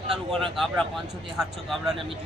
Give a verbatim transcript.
તાલુકાના ગામડા પાંચસો થી સાતસો ગામડાને અમે